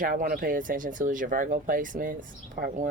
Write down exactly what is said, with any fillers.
Y'all want to pay attention to is your Virgo placements, part one.